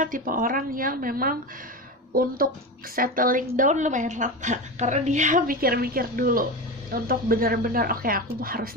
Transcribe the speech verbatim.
tipe orang yang memang untuk settling down lumayan lama, karena dia mikir-mikir dulu untuk benar-benar oke okay, aku harus